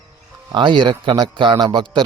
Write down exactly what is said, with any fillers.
ஆயிரக்கணக்கான பக்தர்